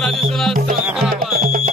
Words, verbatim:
Tadi